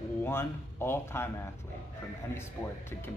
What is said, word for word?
one all-time athlete from any sport to compete